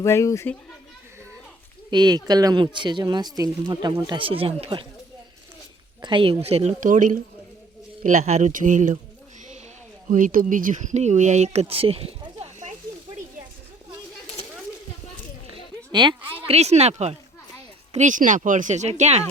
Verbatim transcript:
વાવ્યું છે એ કલમ જ છે જો મસ્તી મોટા મોટા છે જામફળ ખાઈ એવું છે એટલું તોડી લો પેલા સારું જોઈ લો હોય તો બીજું નહીં હોય આ એક જ છે હે કૃષ્ણા ફળ કૃષ્ણા ફળ છે જો ક્યાં